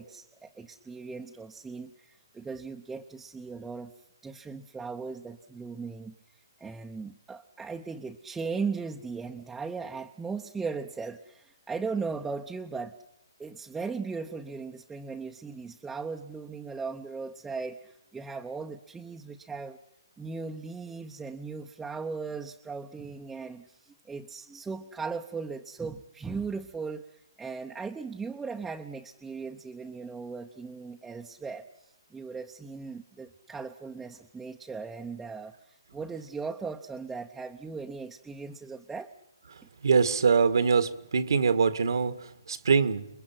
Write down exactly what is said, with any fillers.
ex- experienced or seen, because you get to see a lot of different flowers that's blooming. And uh, I think it changes the entire atmosphere itself. I don't know about you, but it's very beautiful during the spring when you see these flowers blooming along the roadside. You have all the trees which have new leaves and new flowers sprouting, and it's so colorful, it's so beautiful. And I think you would have had an experience, even, you know, working elsewhere. You would have seen the colorfulness of nature. And uh, what is your thoughts on that? Have you any experiences of that? Yes, uh, when you're speaking about, you know, spring,